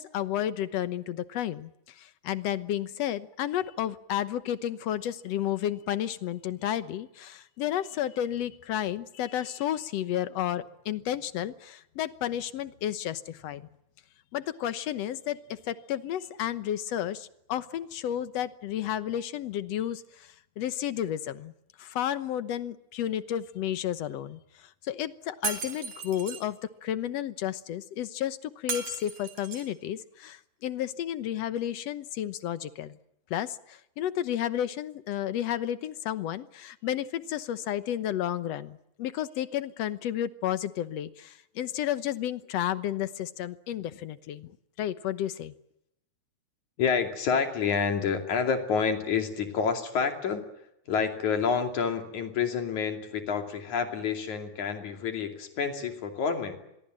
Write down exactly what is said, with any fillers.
avoid returning to the crime. And that being said, I'm not of advocating for just removing punishment entirely. There are certainly crimes that are so severe or intentional that punishment is justified. But the question is that effectiveness and research often shows that rehabilitation reduce recidivism far more than punitive measures alone. So if the ultimate goal of the criminal justice is just to create safer communities, investing in rehabilitation seems logical. Plus, you know, the rehabilitation, uh, rehabilitating someone benefits the society in the long run because they can contribute positively instead of just being trapped in the system indefinitely. Right? What do you say? Yeah, exactly. And uh, another point is the cost factor. Like uh, long-term imprisonment without rehabilitation can be very expensive for government.